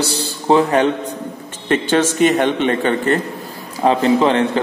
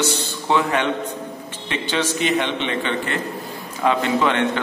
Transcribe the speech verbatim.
को help pictures की help लेकर के आप इनको अरेंज कर